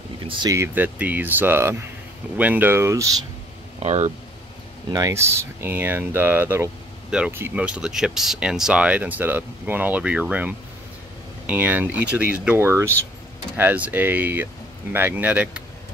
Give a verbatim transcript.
You can see that these uh, windows are nice, and uh, that'll that'll keep most of the chips inside instead of going all over your room. And each of these doors has a magnetic